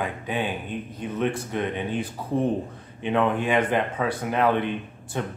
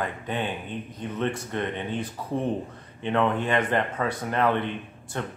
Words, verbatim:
like, dang, he, he looks good and he's cool. You know, he has that personality to